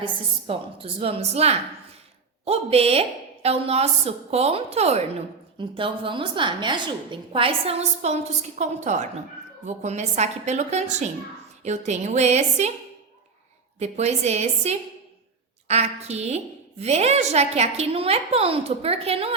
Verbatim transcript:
esses pontos. Vamos lá? O B é o nosso contorno. Então, vamos lá, me ajudem. Quais são os pontos que contornam? Vou começar aqui pelo cantinho. Eu tenho esse, depois esse, aqui. Veja que aqui não é ponto, porque não